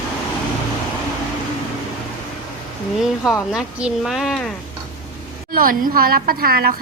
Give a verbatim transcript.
อืมหอมน่ากินมากหล่นพอรับประทานแล้วค่ะ